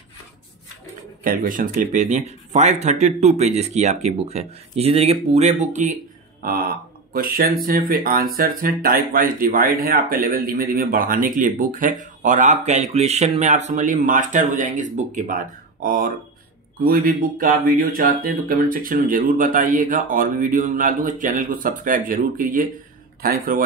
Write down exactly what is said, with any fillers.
Calculation के लिए page दिए। फाइव थर्टी टू पेजेस की आपकी बुक है। इसी तरीके पूरे बुक की क्वेश्चंस हैं, फिर आंसर्स हैं, टाइप वाइज डिवाइड है। आपका लेवल धीमे धीमे बढ़ाने के लिए बुक है और आप कैलकुलेशन में आप समझ लीजिए मास्टर हो जाएंगे इस बुक के बाद। और कोई भी बुक का आप वीडियो चाहते हैं तो कमेंट सेक्शन में जरूर बताइएगा और भी वीडियो में बना दूंगा। चैनल को सब्सक्राइब जरूर कीजिए। Thanks for watching.